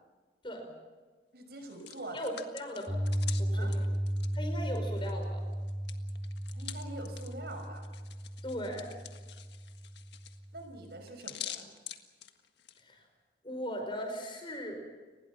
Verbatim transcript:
对，是金属做的。也有塑料的吧？我不确定，它应该也有塑料的。应该也有塑料的。对。那你的是什么的？我的是。